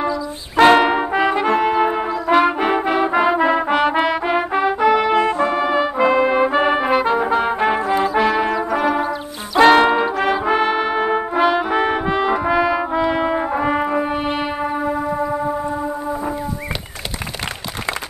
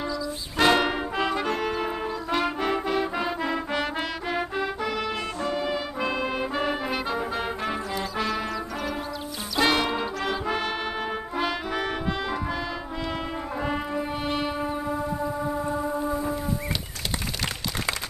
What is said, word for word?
(no speech)